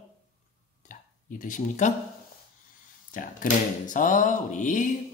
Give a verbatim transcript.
자, 이해되십니까? 자, 그래서 우리